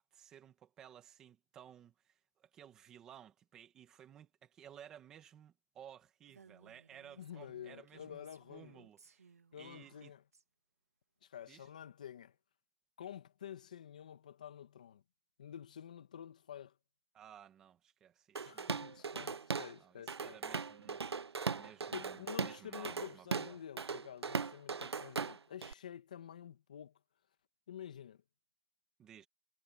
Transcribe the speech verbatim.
de ser um papel assim tão aquele vilão, tipo, e, e foi muito, aqui ele era mesmo horrível, é, era como, era mesmo um Rômulo. E, e esquece, ele não tinha competência nenhuma para estar no trono, ainda por cima no trono de ferro. Ah, não, esquece isso. Não, esquece, isso era mesmo, mesmo não gostei muito da personagem dele, por acaso. Achei também um pouco, imagina, diz.